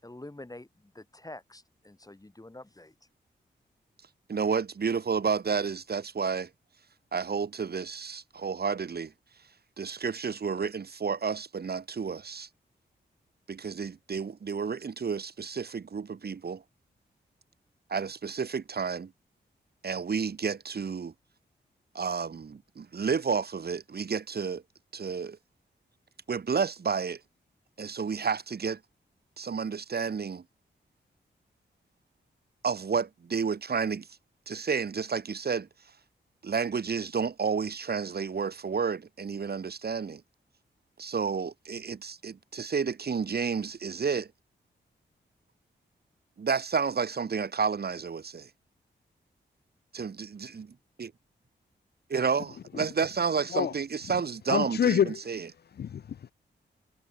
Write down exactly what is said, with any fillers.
illuminate the text, and so you do an update. You know what's beautiful about that is that's why I hold to this wholeheartedly. The scriptures were written for us, but not to us, because they, they, they were written to a specific group of people at a specific time, and we get to um, live off of it. We get to, to, we're blessed by it. And so we have to get some understanding of what they were trying to, to say. And just like you said, languages don't always translate word for word, and even understanding. So it, it's it, to say that King James is it, that sounds like something a colonizer would say. To, you know, that that sounds like something. It sounds dumb to even say it.